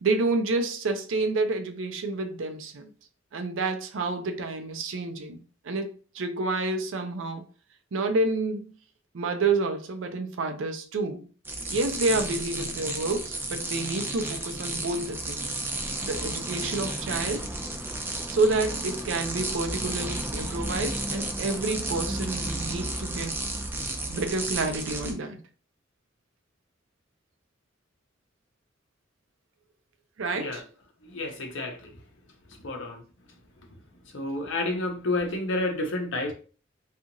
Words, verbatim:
They don't just sustain that education with themselves. And that's how the time is changing. And it requires somehow, not in mothers also, but in fathers too. Yes, they are busy with their works, but they need to focus on both the things, the education of child so that it can be particularly improvised, and every person will need to get better clarity on that. Right? Yeah, yes, exactly. Spot on. So, adding up to, I think there are different types